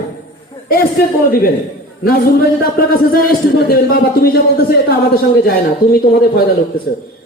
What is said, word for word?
Straight বলে দিবেন। নাজমুল ভাই যদি আপনার কাছে যায় স্ট্রেট বলে দিবেন, বাবা তুমি যা বলতেছো এটা আমাদের সঙ্গে যায় না, তুমি তোমাদের ফায়দা লুটতেছো।